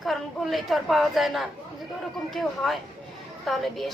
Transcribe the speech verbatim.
কারণ বললেই তো আর পাওয়া যায় না। যদি ওরকম কেউ হয় তাহলে বিয়ে